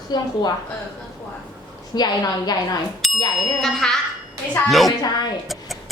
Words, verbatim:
เครื่องครัวเออเครื่องครัวใหญ่หน่อยใหญ่หน่อยใหญ่ด้วยกระทะไม่ใช่ nope. ไม่ใช่